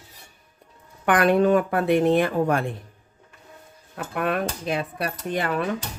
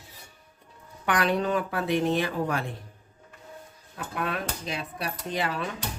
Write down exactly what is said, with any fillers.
ਪਾਣੀ ਨੂੰ ਆਪਾਂ ਦੇਣੀ ਹੈ ਉਬਾਲੇ। ਆਪਾਂ ਗੈਸ ਕਰਤੀ ਆ ਔਨ।